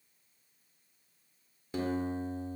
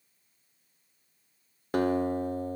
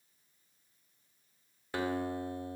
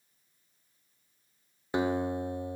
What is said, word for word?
(no speech)